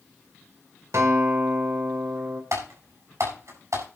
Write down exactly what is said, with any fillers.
(no speech)